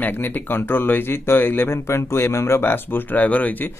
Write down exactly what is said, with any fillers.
magnetic control रही तो eleven point two M M रो बास बूस्ट ड्राइवर रही